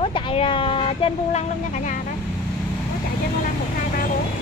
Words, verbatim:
Có chạy trên vô lăng luôn nha cả nhà đây. Có chạy trên vô lăng một hai ba bốn.